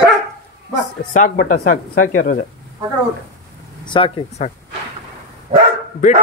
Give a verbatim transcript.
ಸಾಕು ಬಟ್ಟ ಸಾಕು ಸಾಕು ಯಾರದ ಸಾಕು ಸಾಕು ಸಾಕು ಬಿಟ್ಟು